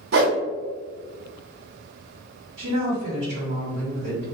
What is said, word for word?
She now finished her modeling with India.